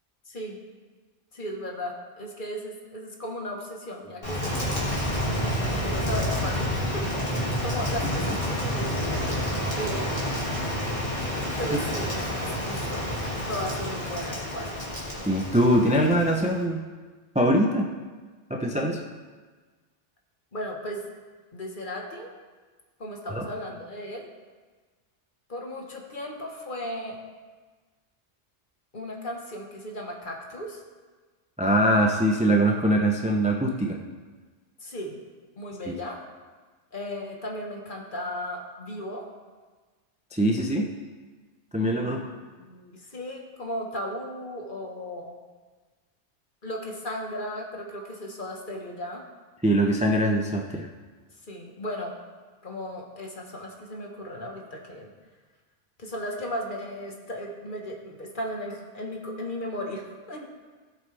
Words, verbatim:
Sí, sí, es verdad. Es que es, es, es como una obsesión, ya que se tiene, no sabes cuál. Como las cosas pequeñitas, eh, pero sí, es justo. Todas son muy buenas igual. ¿Y tú tienes alguna canción favorita? ¿A pensar eso? Bueno, pues de Cerati, como estamos ¿No? hablando de él, por mucho tiempo fue una canción que se llama Cactus. Ah, sí, sí, la conozco, una canción acústica. Sí, muy Sí. bella. Eh, también me encanta Vivo. Sí, sí, sí. También la conozco. Y sí, como Tabú o Lo que sangra, pero creo que eso es Soda Stereo ya. Sí, lo que sangra es de Sebastián. Sí, bueno, como esas son las que se me ocurren ahorita que, que son las que más me, est- me lle- están en, el- en mi, co- en mi memoria.